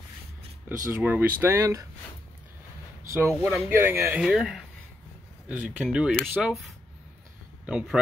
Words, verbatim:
This is where we stand. So what I'm getting at here is you can do it yourself. Don't press